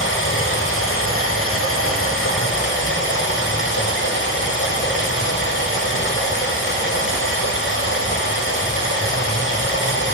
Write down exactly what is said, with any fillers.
(no speech)